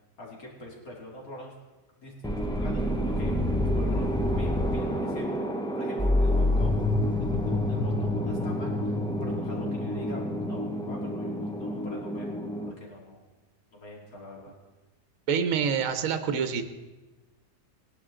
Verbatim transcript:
Así que pues prefiero no probar distintos platillos porque bueno, bien, bien, ese, por ejemplo, el montón, el montón no está mal, pero no es algo que yo diga, no, ah, pero hay un montón para comer, porque no, no, no me entra la verdad. Ve y me hace la curiosidad.